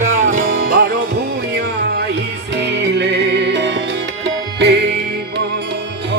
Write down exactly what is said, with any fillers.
বারো ভুঁড়িয়া ইছিলে